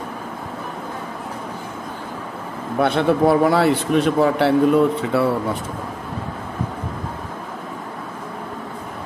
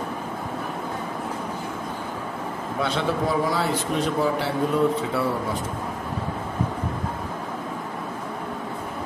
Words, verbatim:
বাসা তো পড়বো না, স্কুলে এসে পড়ার টাইমগুলো সেটাও নষ্ট।